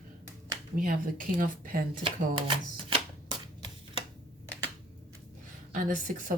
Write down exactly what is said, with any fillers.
We have the King of Pentacles and the Six of